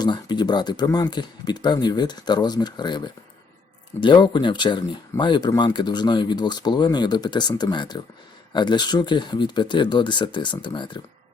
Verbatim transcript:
Можна підібрати приманки під певний вид та розмір риби. Для окуня в червні маю приманки довжиною від двох з половиною до п'яти сантиметрів, а для щуки від п'яти до десяти сантиметрів.